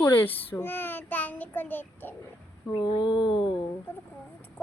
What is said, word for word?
করে এসছো? ও